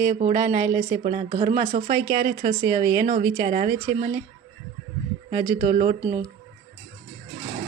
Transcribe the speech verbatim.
એ ઘોડા નાઈ લેશે, પણ આ ઘરમાં સફાઈ ક્યારે થશે હવે એનો વિચાર આવે છે મને. હજુ તો લોટનું